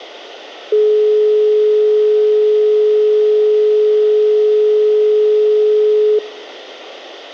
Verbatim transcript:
(no speech)